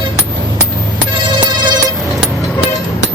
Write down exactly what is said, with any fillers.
(no speech)